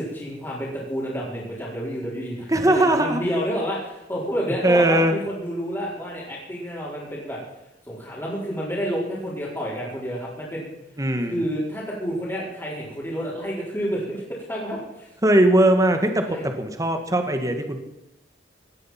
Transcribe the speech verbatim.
ชิงความเป็นตระกูลอันดับหนึ่งประจำ ดับเบิลยู ดับเบิลยู อี คนเดียวได้บอกว่าผมพูดแบบนี้มีคนดูรู้แล้วว่าใน acting แน่นอนมันเป็นแบบสงครามแล้วมันคือมันไม่ได้ลบแค่คนเดียวต่อยกันคนเดียวครับมันเป็นคือถ้าตระกูลคนนี้ใครเห็นคนที่รถไล่กระทืบมันทั้งครับเฮ้ยเวอร์มากเฮ้ยแต่ผมแต่ผมชอบชอบไอเดียที่คุณ